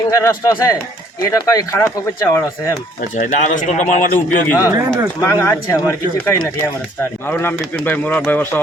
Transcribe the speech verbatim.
সিংহার রস আছে এটা কই খারাপ হবে চাওয়ার আছে એમ અચ્છા એટલે આ રસ્તો તમારા માટે ઉપયોગી છે માંગ આ છે અમારી બીજું કઈ નથી અમારા સ્ટાર્ટ મારું નામ બિપિનભાઈ મોરારભાઈ વસાવા